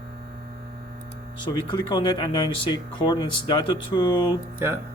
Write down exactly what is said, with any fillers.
So we click on that and then you say coordinates data tool. Yeah.